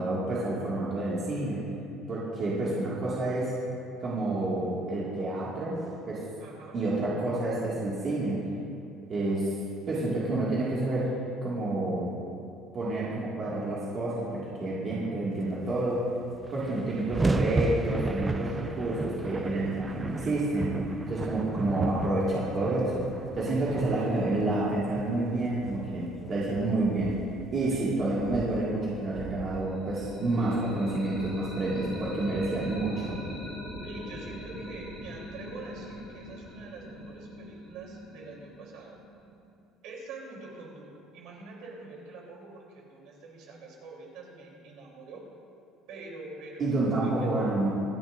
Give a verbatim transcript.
pues al formato del cine, porque pues una cosa es como el teatro, pues, y otra cosa es, es el cine. Es, pues siento que uno tiene que saber cómo poner, cómo cuadrar las cosas para que quede bien, que entienda todo, porque no tiene los efectos, no tiene los recursos que en el teatro no existen. Entonces, como, como aprovechar todo eso. Yo siento que esa la, la pensaron muy bien, como que la hicieron muy bien. Y sí, todavía me duele mucho que no haya ganado pues, más reconocimientos, más premios, porque merecían mucho. Y yo siento que me atrevo a decir que esa es una de las mejores películas del año pasado. Esa junto con Dune. Imagínate el nivel que la pongo porque Dune es de mis sagas favoritas, me enamoró, pero, Y pero Don estoy tampoco pensando, ganó.